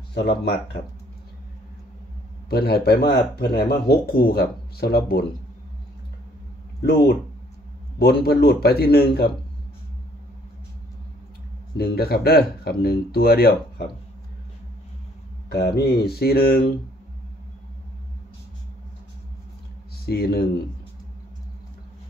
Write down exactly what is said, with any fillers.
สำหรับมัดครับเพิ่นให้ไปมาเพิ่นให้มาหกคู่ครับสำหรับบนรูดบนเพิ่นรูดไปที่หนึ่งครับหนึ่งนะครับเด้อครับหนึ่งตัวเดียวครับก็มีสี่หนึ่งสี่หนึ่ง